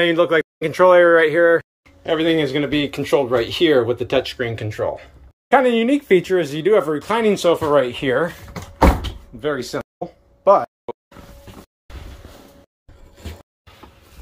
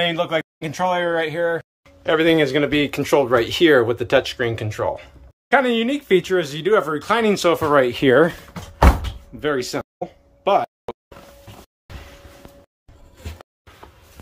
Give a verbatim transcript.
You look like the control area right here. Everything is going to be controlled right here with the touchscreen control. Kind of unique feature is you do have a reclining sofa right here. Very simple, but